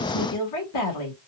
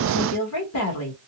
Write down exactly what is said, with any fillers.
You feel very badly.